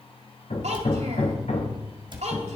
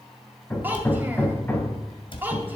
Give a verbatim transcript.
Enter. Enter.